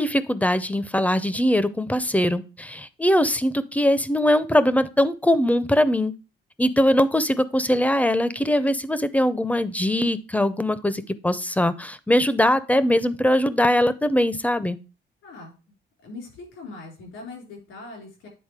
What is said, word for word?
dificuldade em falar de dinheiro com o parceiro. E eu sinto que esse não é um problema tão comum para mim. Então eu não consigo aconselhar ela. Eu queria ver se você tem alguma dica, alguma coisa que possa me ajudar, até mesmo para eu ajudar ela também, sabe? Ah, me explica mais, me dá mais detalhes, que